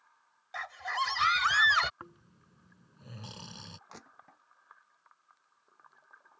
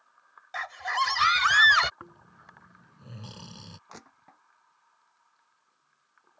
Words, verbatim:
(no speech)